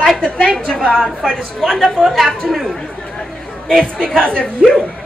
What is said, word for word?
I'd like to thank Javon for this wonderful afternoon. It's because of you